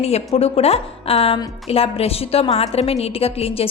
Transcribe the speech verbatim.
ఎప్పుడు కూడా ఇలా బ్రష్తో మాత్రమే నీట్గా క్లీన్ చేసుకోవాలి.